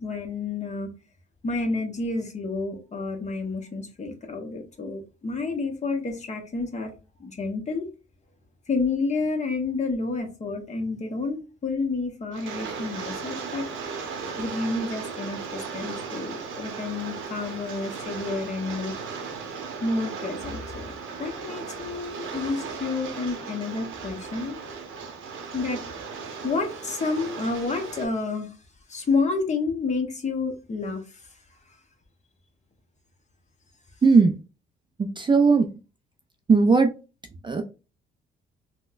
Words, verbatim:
when uh, my energy is low or my emotions feel crowded. So my default distractions are gentle, familiar, and uh, low effort, and they don't pull me far away from myself, but they give me just enough distance to return calmer, steadier, and uh, more present. So that makes me ask you an, another question, that what some uh, what uh, small thing makes you laugh? Hmm. So, what uh,